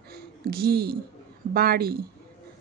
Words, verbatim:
ঘি, বাড়ি,